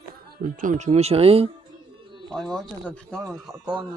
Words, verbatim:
좀 주무셔. 아니 어째서 병원을 갖고 왔는데.